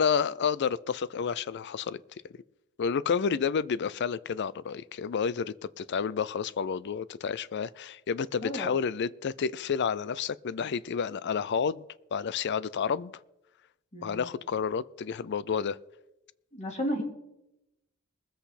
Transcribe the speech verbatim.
انا اقدر اتفق قوي عشانها حصلت يعني. الريكفري دايما بيبقى فعلا كده على رأيك، يا اما ايذر انت بتتعامل بقى خلاص مع الموضوع وتتعايش معاه، يا اما انت اه. بتحاول ان انت تقفل على نفسك من ناحية ايه بقى، انا انا هقعد مع نفسي قعدة عرب مم. وهناخد قرارات تجاه الموضوع ده. عشان هي